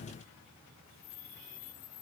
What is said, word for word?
(no speech)